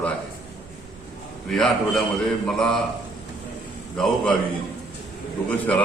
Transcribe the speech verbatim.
आहे. या आठवड्यामध्ये मला गावोगावी लोक शहरात